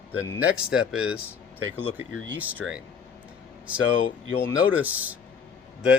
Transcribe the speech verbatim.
The next step is take a look at your yeast strain. So you'll notice